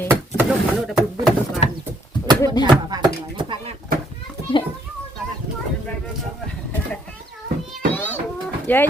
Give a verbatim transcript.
ลูกมาโลดตะปุ่นบุญทุกวันบุญยาผ่านหน่อยยังพักนั่นเย้